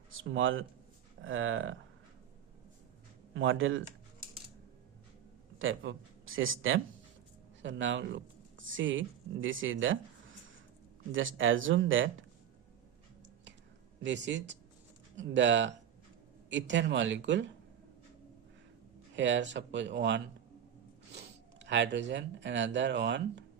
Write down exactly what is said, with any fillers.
small uh, model type of system. So now look, see, this is the, just assume that this is the ethane molecule. Here suppose one hydrogen, another one